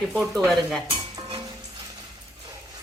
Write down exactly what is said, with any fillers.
போட்டு வருங்க.